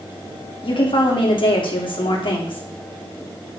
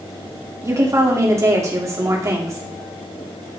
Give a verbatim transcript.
You can follow me in a day or two with some more things.